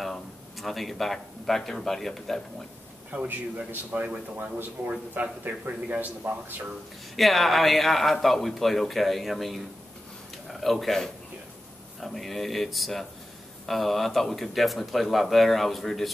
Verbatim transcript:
Um, I think it backed, backed everybody up at that point. How would you, I guess, evaluate the line? Was it more the fact that they were putting the guys in the box, or? Yeah, I mean, I, I thought we played okay. I mean, okay. Yeah. I mean, it, it's. Uh, uh, I thought we could definitely play a lot better. I was very disappointed.